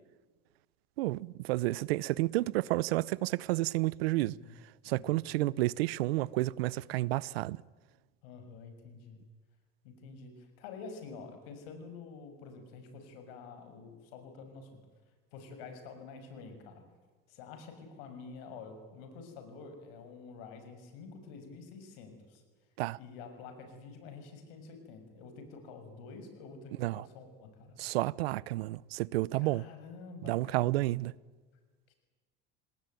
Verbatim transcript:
Pô, fazer, você tem, você tem tanta performance que você consegue fazer sem muito prejuízo. Só que quando tu chega no PlayStation um, a coisa começa a ficar embaçada. Aham, entendi. Entendi. Cara, e assim, ó, pensando no, por exemplo, se a gente fosse jogar, o, só voltando no assunto, fosse jogar esse tal do Night Rain, cara, você acha que com a minha, ó, eu- o meu processador é um Ryzen cinco três mil e seiscentos Tá. e a placa de vídeo é uma R X quinhentos e oitenta. Eu vou ter que trocar os dois ou eu vou ter que trocar Não. só uma, cara? Só a placa, mano. O C P U tá bom. Dá um Caramba, caldo ainda.